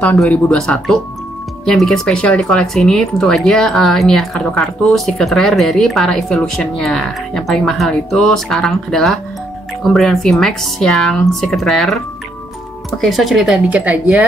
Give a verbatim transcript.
tahun dua ribu dua puluh satu. Yang bikin spesial di koleksi ini tentu aja uh, ini ya kartu-kartu secret rare dari para evolution-nya. Yang paling mahal itu sekarang adalah Umbreon V Max yang secret rare. Oke, okay, so cerita dikit aja